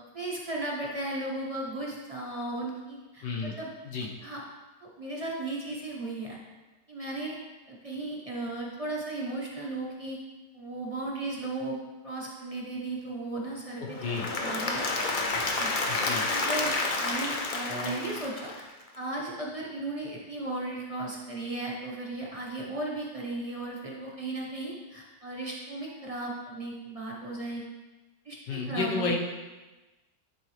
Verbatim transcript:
Face करना पड़ता है लोगों का गुस्सा, उनकी हुँ, मतलब जी। हाँ, तो मेरे साथ ये चीज़ें हुई हैं कि मैंने कहीं अ, थोड़ा-सा इमोशनल हो के वो बाउंड्रीज़ लोगों को क्रॉस करने दे दी, तो वो ना सर पे ओके। थप्पड़ पड़ गया। जी। तो मैंने अ, ये सोचा आज अगर इन्होंने इतनी बाउंड्री क्रॉस करी है तो फिर ये आगे और भी करेंगे और फिर वो कहीं न कहीं अ, रिश्तों में खराब करने की बात हो जाएगी। रिश्ते हुँ, ये खराब तो होने वही